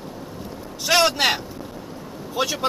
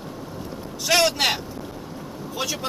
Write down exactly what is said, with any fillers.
Ще одне. Хочу